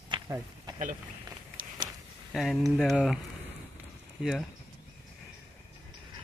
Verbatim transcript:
Hi. Hello. And uh, yeah,